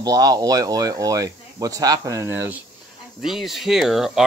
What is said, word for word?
Blah, oi, oi, oi. What's happening is these here are